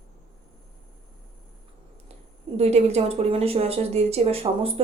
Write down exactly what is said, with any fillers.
দুই টেবিল চামচ পরিমাণে সয়া সস দিয়ে দিচ্ছি। এবার সমস্ত